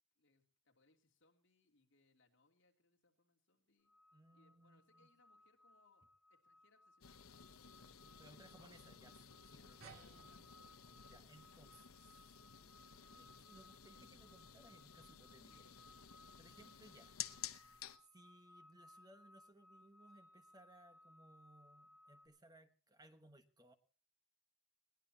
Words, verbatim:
eh, apocalipsis zombie y que la novia creo que se transforma en zombie. Mm. Y bueno, sé que hay una mujer como extranjera obsesionada con... Pero la mujer japonesa, ya. Ya, entonces... Lo que pensé que me contaran en un caso hipotético. Por ejemplo, ya. Si la ciudad donde nosotros vivimos empezara como... Empezara algo como el co